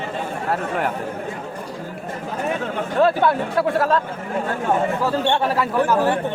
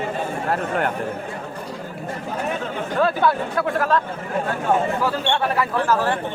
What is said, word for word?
गाडी उठलो आपल्याला हो ती बाग कसा करतो काला करून द्या त्याला काय करून